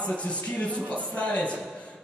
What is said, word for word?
Скидочку поставить.